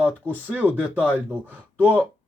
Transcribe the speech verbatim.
откусив детально, то